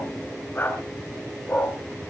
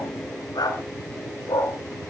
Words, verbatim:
(no speech)